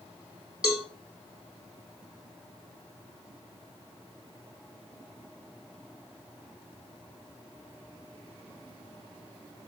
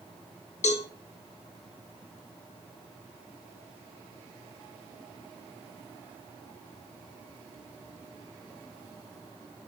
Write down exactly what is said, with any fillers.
(no speech)